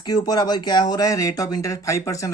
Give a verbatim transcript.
के ऊपर अब क्या हो रहा है, rate of interest five percent